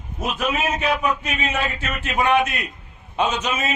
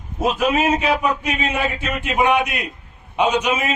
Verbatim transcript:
उस जमीन के प्रति भी नेगेटिविटी बना दी। अब जमीन